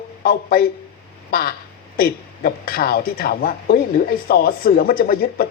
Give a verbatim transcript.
เอาไปปะติดกับข่าวที่ถามว่าเอ้ยหรือไอ้สอเสือมันจะมายึดประ